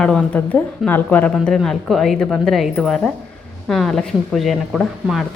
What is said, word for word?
ಮಾಡುವಂಥದ್ದು. ನಾಲ್ಕು ವಾರ ಬಂದರೆ ನಾಲ್ಕು, ಐದು ಬಂದರೆ ಐದು ವಾರ ಲಕ್ಷ್ಮೀ ಪೂಜೆಯನ್ನು ಕೂಡ ಮಾಡ್ತೀವಿ.